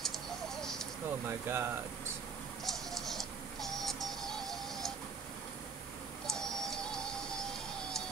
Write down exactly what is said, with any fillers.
Oh my god.